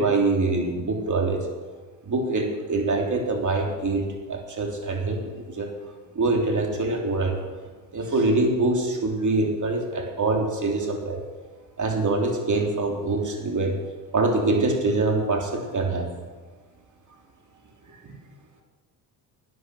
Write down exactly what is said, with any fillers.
Why the book knowledge. Book en- enlighten the mind, create actions, and help individual grow intellectually and morally. Therefore, reading books should be encouraged at all stages of life, as knowledge gained from books remain one of the greatest treasure a person can have.